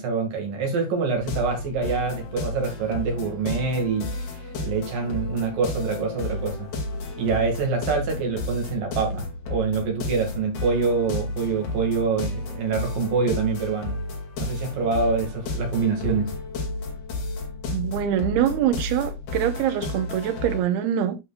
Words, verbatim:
huancaína. Eso es como la receta básica, ya después vas a restaurantes gourmet y le echan una cosa, otra cosa, otra cosa. Y ya esa es la salsa que le pones en la papa o en lo que tú quieras, en el pollo, pollo, pollo, en el arroz con pollo también peruano. No sé si has probado esas, las combinaciones. Bueno, no mucho, creo que el arroz con pollo peruano no,